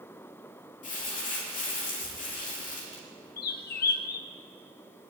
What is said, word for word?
(no speech)